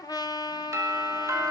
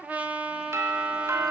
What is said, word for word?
(no speech)